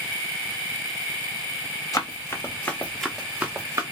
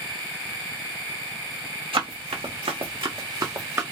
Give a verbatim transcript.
(no speech)